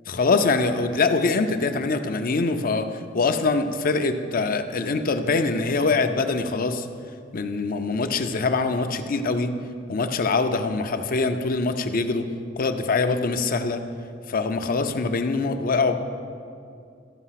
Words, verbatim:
خلاص يعني لا، وجه امتى؟ دقيقه تمانية وتمانين وف... واصلا فرقه آه، الانتر باين ان هي وقعت بدني خلاص من م- ماتش الذهاب. عملوا ماتش تقيل قوي، وماتش العوده هم حرفيا طول الماتش بيجروا. الكره الدفاعيه برضه مش سهله، فهم خلاص هم باينين انهم وقعوا